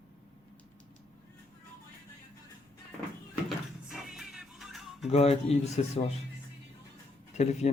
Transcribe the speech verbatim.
Gayet iyi bir sesi var. Telif